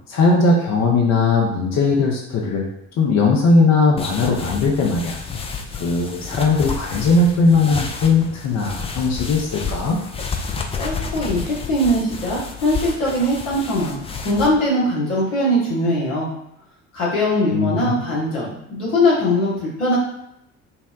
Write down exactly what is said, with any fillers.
사연자 경험이나 문제 해결 스토리를 좀 영상이나 만화로 만들 때 말이야. 그 사람들이 관심을 끌 만한 포인트나 형식이 있을까? 짧고 임팩트 있는 시작, 현실적인 일상 상황, 공감되는 감정 표현이 중요해요. 가벼운 유머나 음, 반전, 누구나 겪는 불편한